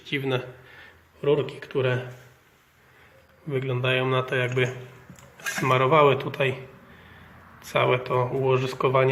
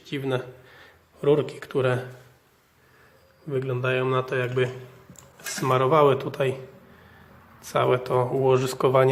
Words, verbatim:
dziwne rurki, które wyglądają na to, jakby smarowały tutaj całe to ułożyskowanie.